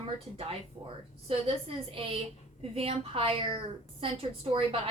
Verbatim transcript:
Summer to Die For. So this is a vampire-centered story, but